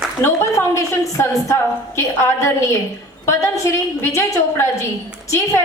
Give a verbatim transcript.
Nobel foundation संस्था के आदरणीय पद्मश्री विजय चोपड़ा जी, चीफ